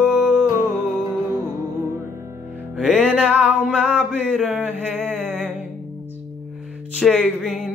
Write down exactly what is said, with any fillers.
And now my bitter hands chafing